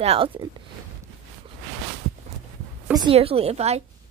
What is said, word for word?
thousand. Seriously, if I